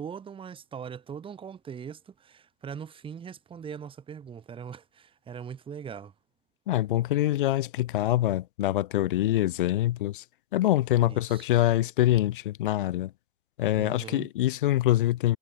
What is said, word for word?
toda uma história, todo um contexto para no fim responder a nossa pergunta. Era, era muito legal. Ah, é bom que ele já explicava, dava teoria, exemplos. É bom ter uma pessoa que Isso. já é experiente na área. É, acho Uhum. que isso, inclusive, tem